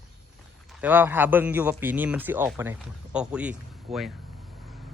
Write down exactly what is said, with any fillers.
แต่ว่าถ้าเบิ่งอยู่ว่าปีนี้มันสิออกไปไหนออกกูอีกกล้วย